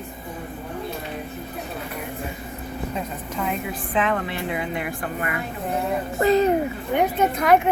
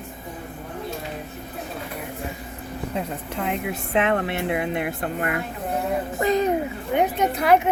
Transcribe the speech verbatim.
There's a tiger salamander in there somewhere. Where? Where's the tiger?